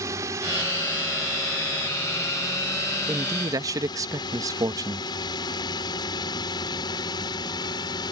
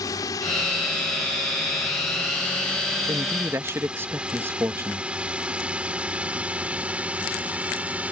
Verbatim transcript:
Indeed, I should expect misfortune.